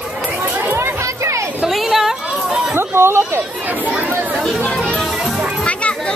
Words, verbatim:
Kalina, look, Bull, look it.